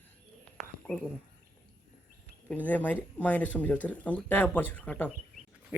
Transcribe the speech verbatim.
കൊടുക്കുന്നു. പിന്നെ ഇതേമാതിരി മൈനസും ചേർത്തിട്ട് നമുക്ക് ടാപ്പ് അടിച്ചു കൊടുക്കാം കേട്ടോ.